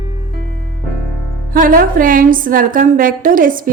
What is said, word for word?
hello friends, welcome back to recipe